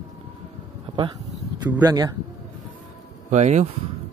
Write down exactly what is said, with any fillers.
apa jurang ya. Wah ini